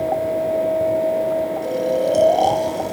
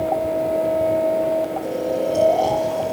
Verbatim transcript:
(no speech)